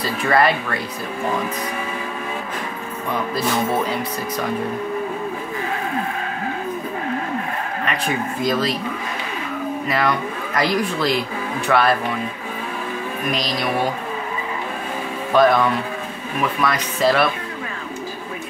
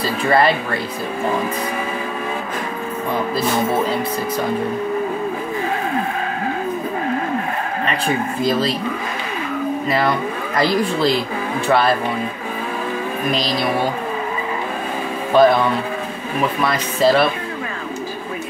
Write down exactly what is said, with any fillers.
a drag race it once. Well, the Noble M six hundred. Actually, really. Now, I usually drive on manual, but um, with my setup,